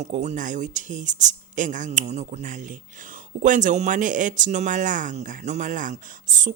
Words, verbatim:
unayo i-taste engangcono kunale. Ukwenze umane ethi nomalanga nomalanga